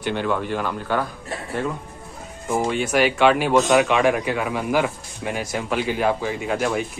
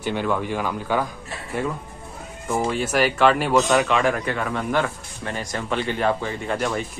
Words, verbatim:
मेरी भाभी जी का नाम लिखा रहा, देख लो। तो ये सा एक कार्ड नहीं, बहुत सारे कार्ड है रखे घर में अंदर। मैंने सैंपल के लिए आपको एक दिखा दिया भाई